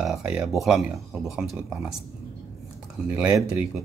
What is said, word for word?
kayak bohlam ya. Kalau bohlam cepat panas. Karena ini L E D jadi ikut